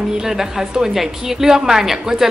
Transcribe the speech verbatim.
นี้เลยนะคะส่วนใหญ่ที่เลือกมาเนี่ยก็จะ